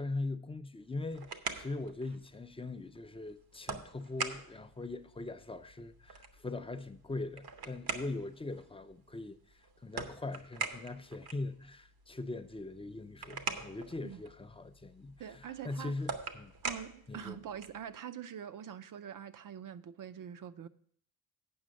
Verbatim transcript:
变成一个工具，因为其实我觉得以前学英语就是请托福，然后或者雅或者雅思老师辅导还是挺贵的，但如果有这个的话，我们可以更加快甚至更加便宜的去练自己的这个英语水平，我觉得这也是一个很好的建议。对，而且他其实嗯，嗯啊，不好意思，而且他就是我想说，就是而且他永远不会就是说，比如。